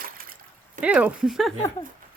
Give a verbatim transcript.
Ew. Yeah.